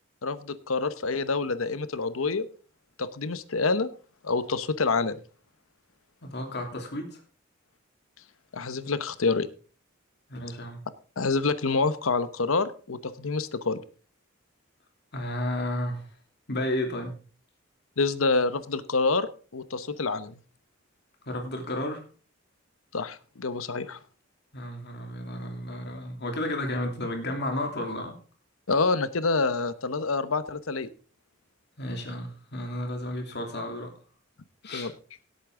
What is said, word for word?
رفض القرار في أي دولة دائمة العضوية، تقديم استقالة، أو التصويت العلني. اتوقع التصويت. أحذف لك اختيارين. ماشي يا عم. أحذف لك الموافقة على القرار وتقديم استقالة. آه... باقي ايه طيب؟ ده رفض القرار والتصويت العلني. رفض القرار. صح، جابه صحيح. يا نهار أبيض على ال- هو كده كده جامد، انت بتجمع نقط ولا؟ اه انا كده تلاتة أربعة تلاتة ليا. ماشي يا عم، انا لازم اجيب سؤال صعب دلوقتي. يلا.